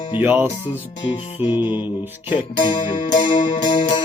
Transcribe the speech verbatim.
Yağsız tuzsuz kek bizim.